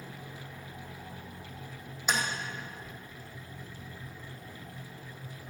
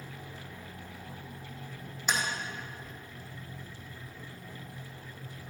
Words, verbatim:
(no speech)